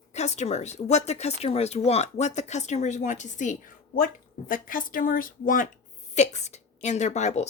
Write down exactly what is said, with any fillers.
customers, what the customers want, what the customers want to see, what the customers want fixed in their Bibles.